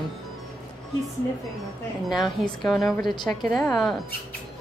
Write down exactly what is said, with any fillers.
He's sniffing the thing. And now he's going over to check it out.